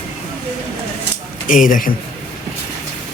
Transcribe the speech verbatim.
এই দেখেন